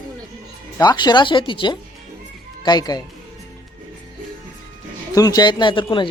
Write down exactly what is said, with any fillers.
अक्षर असे आहे तिचे काय काय तुमचे आहेत नाही तर कुणाचे